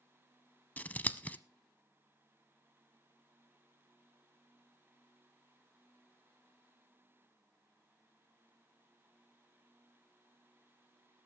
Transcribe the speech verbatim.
(no speech)